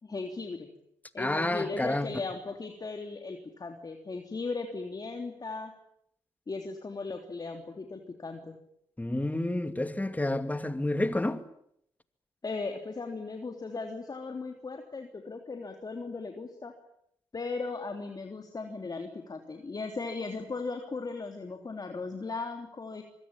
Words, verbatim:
jengibre. El Ah, jengibre es el que le caramba. da un poquito el, el picante. Jengibre, pimienta, y eso es como lo que le da un poquito el picante. Mm, entonces creo que queda bastante muy rico, ¿no? Eh, pues a mí me gusta, o sea, es un sabor muy fuerte, yo creo que no a todo el mundo le gusta, pero a mí me gusta en general el picante. Y ese, y ese pollo al curry lo hacemos con arroz blanco y